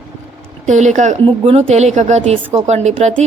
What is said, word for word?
తేలిక ముగ్గును తేలికగా తీసుకోకండి. ప్రతి